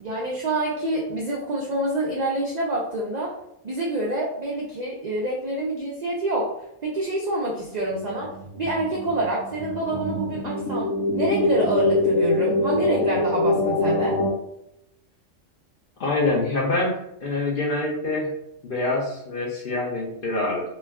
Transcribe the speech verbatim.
Yani şu anki bizim konuşmamızın ilerleyişine baktığımda bize göre belli ki e, renklerin bir cinsiyeti yok. Peki şeyi sormak istiyorum sana. Bir erkek olarak senin dolabını bugün açsam ne renkleri ağırlıkta görürüm? Hangi renkler daha baskın sende? Aynen. Ya ben e, genellikle beyaz ve siyah renkleri ağırlıklı